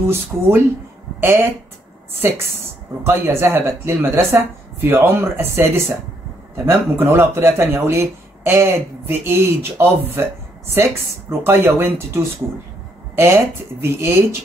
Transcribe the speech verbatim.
to school at six. رقية ذهبت للمدرسة في عمر السادسة. تمام. ممكن اقولها بطريقة تانية، اقول ايه؟ at the age of six رقية went to school. at the age